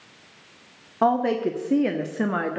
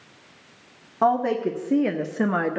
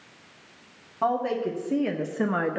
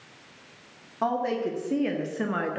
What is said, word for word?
All they could see in the semi